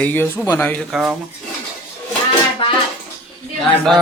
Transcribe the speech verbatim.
થઈ ગયો. શું બનાવ્યું છે ખાવામાં?